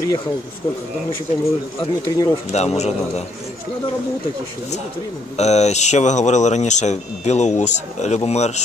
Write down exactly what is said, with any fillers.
Приехал сколько? Да, мы еще, по-моему, одну тренировку. Да, може одну, так. Да. Треба працювати ще, буде время. Ще ви говорили раніше, Білоус Любомир.